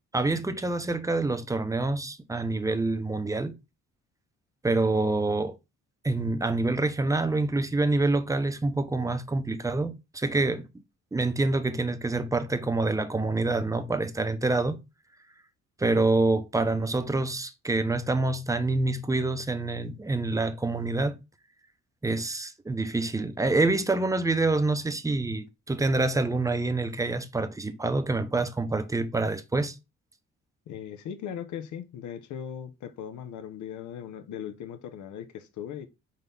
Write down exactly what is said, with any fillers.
Había escuchado acerca de los torneos a nivel mundial, pero en- a nivel regional o inclusive a nivel local es un poco más complicado. Sé que me entiendo que tienes que ser parte como de la comunidad, ¿no? Para estar enterado, pero para nosotros que no estamos tan inmiscuidos en, el- en la comunidad, es difícil. He he visto algunos videos, no sé si tú tendrás alguno ahí en el que hayas participado que me puedas compartir para después. Eh, sí, claro que sí. De hecho, te puedo mandar un video de uno- del último torneo en el que estuve